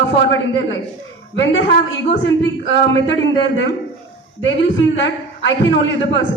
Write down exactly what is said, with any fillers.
forward in their life. When they have egocentric uh, method in their them, they will feel that I can only do the person.